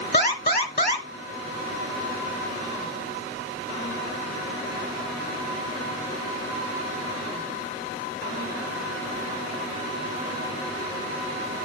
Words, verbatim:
(no speech)